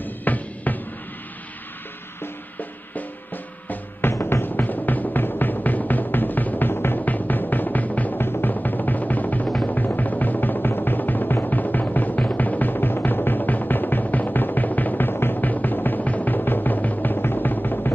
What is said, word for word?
(no speech)